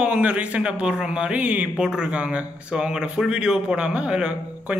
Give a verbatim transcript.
அவங்க ரீசெண்டாக போடுற மாதிரி போட்டிருக்காங்க. ஸோ அவங்களோட ஃபுல் வீடியோ போடாமல் அதில் கொஞ்சம்